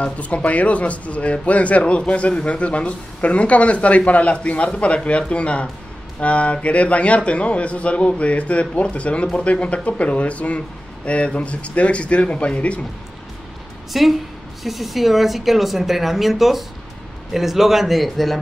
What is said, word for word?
Tus compañeros nuestros, eh, pueden ser rudos, pueden ser diferentes bandos, pero nunca van a estar ahí para lastimarte, para crearte una, a querer dañarte, ¿no? Eso es algo de este deporte, será un deporte de contacto, pero es un, eh, donde debe existir el compañerismo. Sí, sí, sí, sí, ahora sí que los entrenamientos, el eslogan de, de la